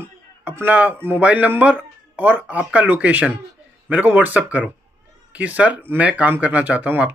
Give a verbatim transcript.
अपना mobile number और आपका लोकेशन मेरे को व्हाट्सअप करो कि सर मैं काम करना चाहता हूँ आप